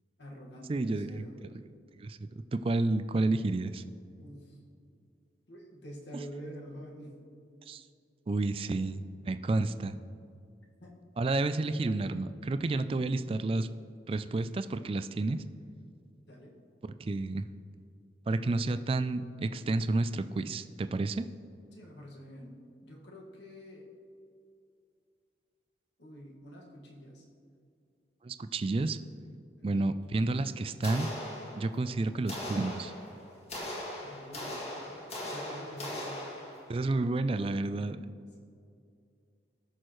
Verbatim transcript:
Sí, yo diría que Tiger Tiger Zero. ¿Tú cuál, cuál elegirías? Uy, sí, me consta. Ahora debes elegir un arma. Creo que yo no te voy a listar las respuestas porque las tienes, porque para que no sea tan extenso nuestro quiz, ¿te parece? Las cuchillas. Bueno, viendo las que están, yo considero que los puños. Esa es muy buena, la verdad.